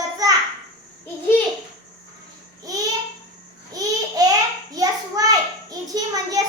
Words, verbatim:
easy, E E A S Y, easy म्हणजे